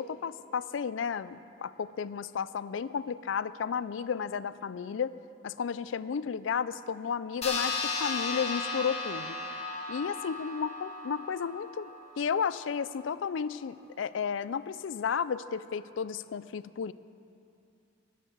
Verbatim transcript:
Eu passei, né, há pouco tempo uma situação bem complicada, que é uma amiga, mas é da família, mas como a gente é muito ligada, se tornou amiga mais que família, misturou tudo. E assim, uma, uma coisa muito que eu achei assim totalmente, é, é, não precisava de ter feito todo esse conflito por isso.